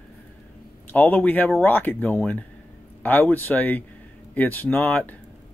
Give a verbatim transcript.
although we have a rocket going, I would say it's not